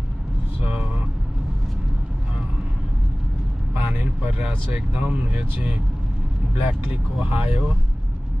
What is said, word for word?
सो पानी पनि परिरहेको छ एकदम। यो चाहिँ ब्ल्याक क्लिकको हाई हो।